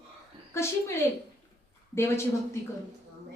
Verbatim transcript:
कशी मिळेल देवाची भक्ती करून.